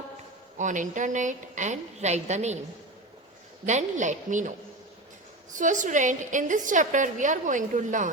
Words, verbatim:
on internet and write the name. Then let me know. So student, in this chapter we are going to learn